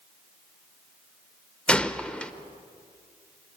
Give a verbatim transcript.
(no speech)